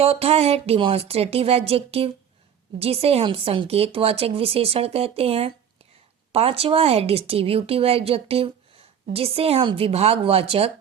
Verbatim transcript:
चौथा है demonstrative adjective, जिसे हम संकेतवाचक विशेषण कहते हैं। पांचवा है डिस्ट्रीब्यूटिव एडजेक्टिव, जिसे हम विभागवाचक